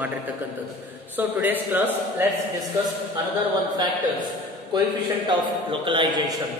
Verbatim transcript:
ಮಾಡಿರತಕ್ಕಂತದ್ದು. So today's class, let's discuss another one factors, coefficient of localization.